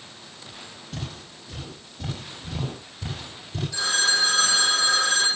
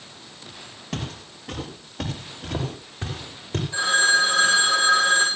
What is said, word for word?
(no speech)